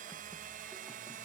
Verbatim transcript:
(no speech)